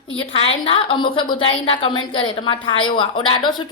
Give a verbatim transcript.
इहो ठाहींदा ऐं मूंखे ॿुधाईंदा कमेंट करे त मां ठाहियो आहे ऐं ॾाढो सुठो